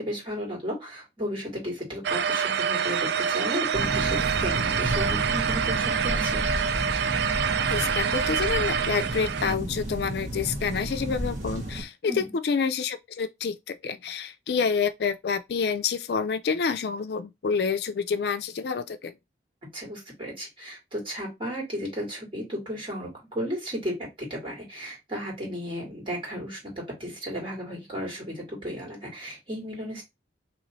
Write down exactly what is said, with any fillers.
বেশ ভালো লাগলো। ভবিষ্যতে ডিজিটাল কর্পোরেশন ভিডিও দেখতে চাইলে এবং বিশেষ স্ক্যান করতে গেলে লাইট রেট বা উচ্চতর মানের যে স্ক্যানার সেটি ব্যবহার করুন। এতে খুঁটিনাটি এসে সবকিছু ঠিক থাকে। টিআইএফ বা পিএনজি ফরম্যাটে না সংগ্রহ করলে ছবির যে মান সেটি ভালো থাকে। আচ্ছা, বুঝতে পেরেছি। তো ছাপা আর ডিজিটাল ছবি দুটোই সংরক্ষণ করলে স্মৃতির ব্যাপ্তিটা বাড়ে। তো হাতে নিয়ে দেখার উষ্ণতা বা ডিজিটালে ভাগাভাগি করার সুবিধা দুটোই আলাদা। এই মিলনে